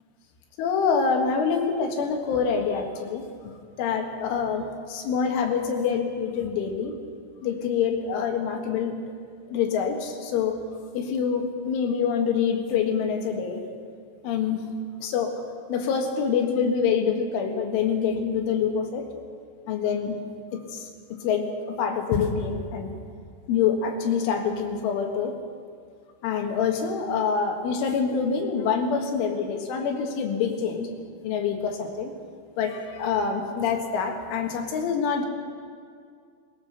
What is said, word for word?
So, um, I would like to touch on the core idea actually that uh, small habits, if they are repeated daily, they create uh, remarkable results. So, if you maybe want to read twenty minutes a day, and so the first two days will be very difficult, but then you get into the loop of it, and then it's it's like a part of your routine, and you actually start looking forward to it. And also uh, you start improving one percent every day. It's not like you see a big change in a week or something, but um, that's that. And success is not